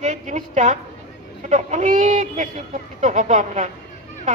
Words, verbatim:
যে জিনিসটা সেটা অনেক বেশি উপকৃত হব আমরা।